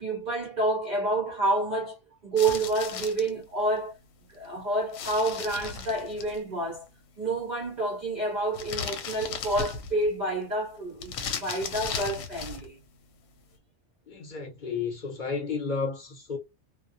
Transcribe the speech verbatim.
people talk about how much gold was given or or how grand the event was. No one talking about emotional cost paid by the by the girl's family. Exactly. Society loves so